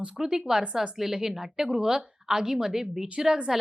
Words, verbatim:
सांस्कृतिक वारसा असलेलं हे नाट्यगृह आगीमध्ये बेचिराख झालं